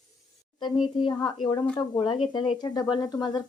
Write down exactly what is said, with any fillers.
तर मी इथे हा एवढा मोठा गोळा घेतलेला, याच्या डबलने तुम्हाला जर